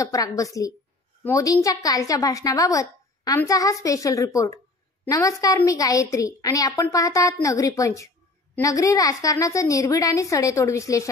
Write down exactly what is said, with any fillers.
चपराक बसली. मोदींच्या कालच्या भाषणाबाबत आमचा हा स्पेशल रिपोर्ट. नमस्कार, मी गायत्री आणि आपण पाहत आहात नगरी पंच. नगरी राजकारणाचं निर्भीड आणि सडेतोड विश्लेषण.